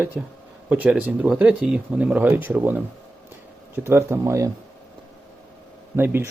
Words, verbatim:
Третя по черзі, друга, третя, і вони моргають червоним. Четверта має найбільшу